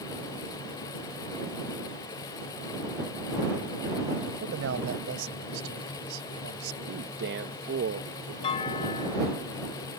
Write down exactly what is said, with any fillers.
Now that lesson is to damn fool.